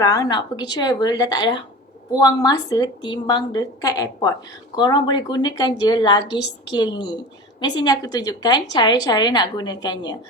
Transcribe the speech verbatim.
Korang nak pergi travel dah tak ada buang masa timbang dekat airport. Korang boleh gunakan je luggage scale ni. Mari sini aku tunjukkan cara-cara nak gunakannya.